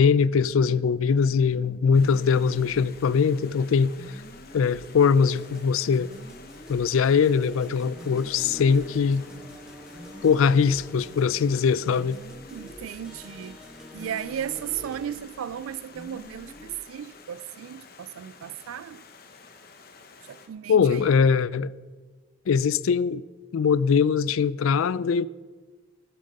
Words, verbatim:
N pessoas envolvidas e muitas delas mexendo no equipamento, então tem é, formas de você manusear ele, levar de um lado para o outro, sem que corra riscos, por assim dizer, sabe? Entendi. E aí essa Sony você falou, mas você tem um modelo específico assim que possa me passar? Já tem em mente Bom, aí? é, existem modelos de entrada e